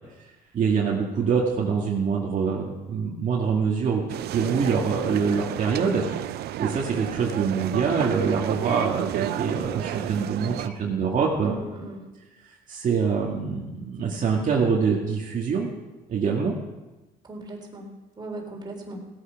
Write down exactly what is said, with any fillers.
Il y a il y en a beaucoup d'autres dans une moindre, heu, m moindre mesure qui ont eu leur, heu, le leur période et ça, c'est quelque chose de mondial. La Roma qui a été, heu, championne du monde, championne d'Europe. C'est, hem, c'est un cadre de diffusion également. Complètement. Ouais, ouais, complètement.